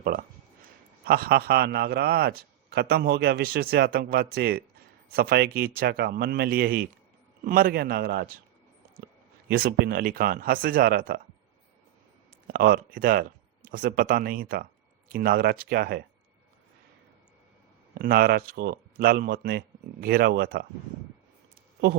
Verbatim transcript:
पड़ा। हा हा हा नागराज, खत्म हो गया विश्व से आतंकवाद से सफाई की इच्छा का मन में लिए ही मर गया नागराज। यूसुफ बिन अली खान हंसे जा रहा था और इधर उसे पता नहीं था कि नागराज क्या है। नागराज को लाल मौत ने घेरा हुआ था। ओह